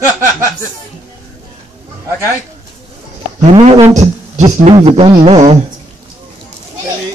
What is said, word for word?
Okay? I might want to just leave the gun there.